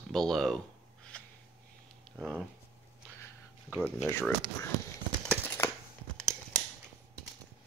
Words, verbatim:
below. Uh, go ahead and measure it.